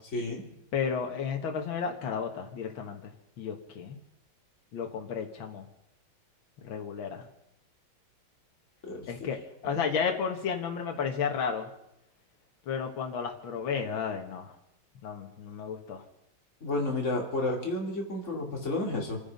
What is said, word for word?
Sí. Pero en esta ocasión era carabota directamente. Y yo, ¿qué? Lo compré, chamo. Regulera. Es que, o sea, ya de por sí el nombre me parecía raro. Pero cuando las probé, ay, no. No, no me gustó. Bueno, mira, por aquí donde yo compro ropa, ¿te lo no es eso?